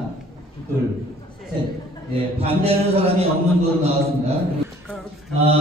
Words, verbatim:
둘, 셋. 예, 반대하는 사람이 없는 걸로 나왔습니다. 아,